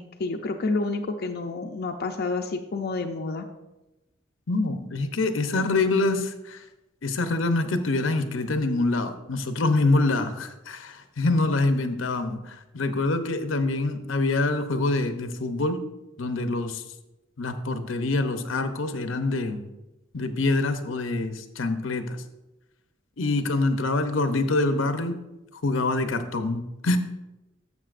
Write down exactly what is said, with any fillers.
que yo creo que es lo único que no, no ha pasado así como de moda. No, es que esas reglas, esas reglas no es que estuvieran escritas en ningún lado. Nosotros mismos la, nos las inventábamos. Recuerdo que también había el juego de, de fútbol donde los, las porterías, los arcos eran de, de piedras o de chancletas. Y cuando entraba el gordito del barrio, jugaba de cartón.